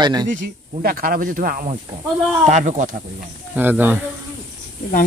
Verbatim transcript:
কোনটা খারাপ হয়েছে তুমি আমাকে তারপরে কথা কই একদম।